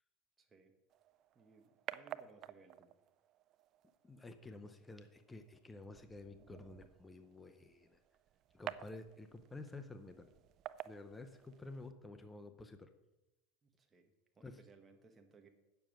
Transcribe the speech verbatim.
Sí. Y a mí me gusta la música del grupo. Es que la música, de- es que, es que la música de Mick Gordon es muy buena. El compadre, el compadre sabe hacer metal. De verdad, ese compadre me gusta mucho como compositor. Sí. Bueno, Es- especialmente siento que